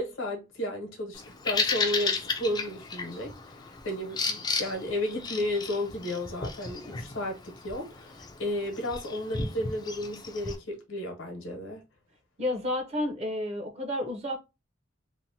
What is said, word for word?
saat yani çalıştıktan sonra spor düşünecek. Hani yani eve gitmeye zor gidiyor zaten üç saatlik yol. Ee, biraz onların üzerine durulması gerekiyor bence de. Ya zaten e, o kadar uzak